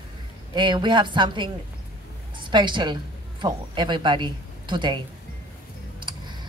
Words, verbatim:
Uh, we have something special for everybody today.